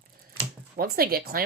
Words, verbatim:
Once they get clan